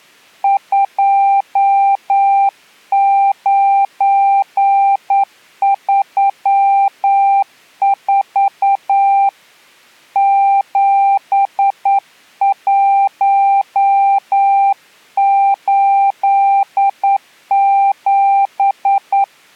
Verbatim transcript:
(no speech)